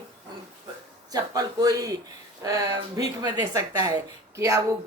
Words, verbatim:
चप्पल कोई भीख में दे सकता है, क्या वो